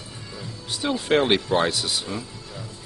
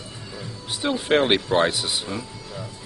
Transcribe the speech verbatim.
Still fairly pricey, huh?